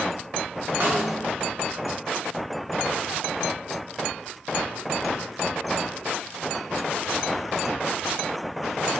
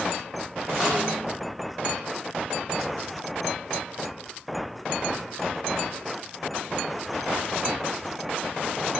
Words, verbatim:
(no speech)